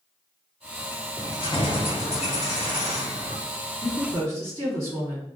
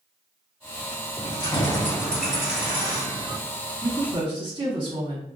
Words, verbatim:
You propose to steal this woman.